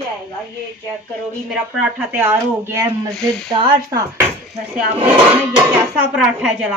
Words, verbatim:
आएगा। ये चेक करो भी मेरा पराठा तैयार हो गया है, मजेदार सा। वैसे आप देखो ना ये कैसा पराठा है जला